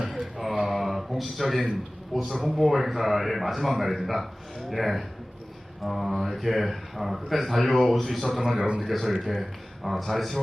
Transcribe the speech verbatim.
어, 공식적인 보스 홍보 행사의 마지막 날입니다. 예, 어, 이렇게 어, 끝까지 달려올 수 있었던 건 여러분들께서 이렇게 어, 잘 채워